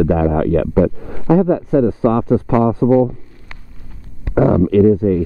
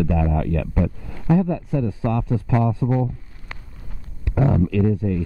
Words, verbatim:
that out yet, but I have that set as soft as possible. Um, it is a